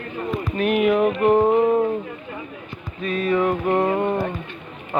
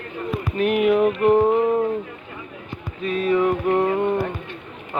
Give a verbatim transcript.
নিও গো দিও গো